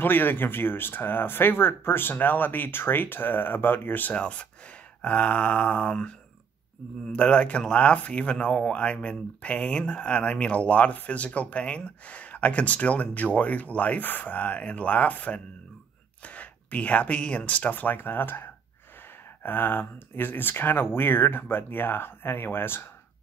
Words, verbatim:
Completely confused. Uh, favorite personality trait uh, about yourself? Um, that I can laugh even though I'm in pain, and I mean a lot of physical pain. I can still enjoy life uh, and laugh and be happy and stuff like that. Um, it's, it's kind of weird, but yeah, anyways.